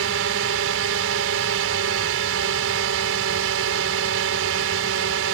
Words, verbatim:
(no speech)